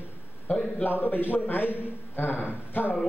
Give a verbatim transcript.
เฮ้ยเราก็ไปช่วยไหมอ่าถ้าเรา